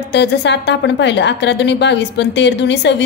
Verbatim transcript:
तर जसं आता आपण पाहिलं अकरा दुनी बावीस पण तेर दुनी सव्वीस